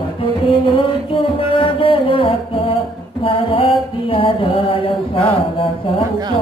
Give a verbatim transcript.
Cuma dengan para tiada yang salah sangka.